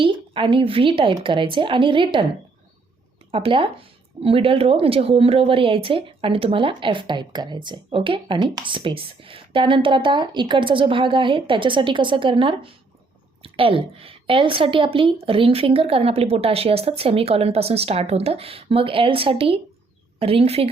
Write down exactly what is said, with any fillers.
E आणि V type करायचे आणि रिटर्न आपल्या मिडल रो म्हणजे होम रोवर यायचे आणि तुम्हाला एफ टाईप करायचे. ओके, आणि स्पेस. त्यानंतर आता इकडचा जो भाग आहे त्याच्यासाठी कसं करणार, एल एलसाठी आपली रिंग फिंगर, कारण आपली बोटं अशी असतात सेमी कॉलनपासून स्टार्ट होतं, मग एलसाठी रिंग फिंगर